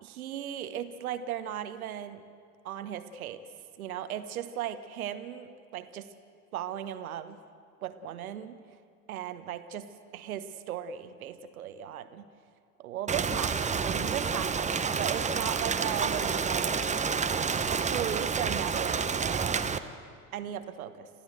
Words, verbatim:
he it's like they're not even on his case, you know? It's just like him, like just falling in love with women and like just his story basically on, well, this happened, this happened, but it's not like a police or never any of the focus.